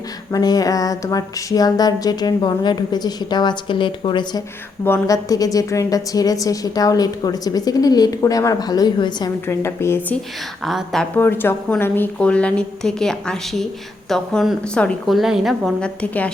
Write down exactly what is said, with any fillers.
মানে তোমার শিয়ালদার যে ট্রেন বনগাঁয় ঢুকেছে সেটাও আজকে লেট করেছে, বনগাঁর থেকে যে ট্রেনটা ছেড়েছে সেটাও লেট করেছে। বেসিক্যালি লেট করে আমার ভালোই হয়েছে, আমি ট্রেনটা পেয়েছি। আর তারপর যখন আমি কল্যাণীর থেকে আসি তখন, সরি কল্যাণী না, বনগাঁর থেকে আসি